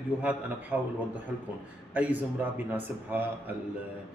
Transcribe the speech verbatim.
فيديوهات انا بحاول اوضح لكم اي زمره بيناسبها